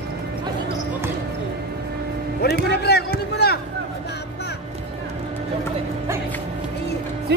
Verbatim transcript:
Kunin mo na, pre! Kunin mo na!